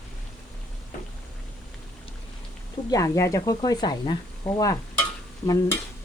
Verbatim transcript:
ทุกอย่างยายจะค่อยๆใส่นะเพราะว่ามัน